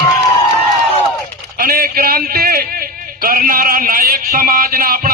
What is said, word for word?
અને ક્રાંતિ કરનારા નાયક સમાજના આપણા